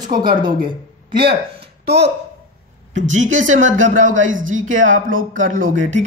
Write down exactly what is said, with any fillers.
इसको कर दोगे। क्लियर? तो जीके से मत घबराओ गाइस, जीके आप लोग कर लोगे, ठीक है।